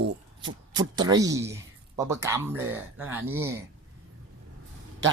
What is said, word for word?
ฟุตรีปะปะกรรมเลยแล้วงานนี้